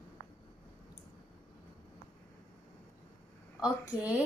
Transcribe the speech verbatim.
Okay.